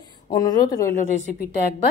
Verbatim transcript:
অনুরোধ রইল রেসিপিটা একবার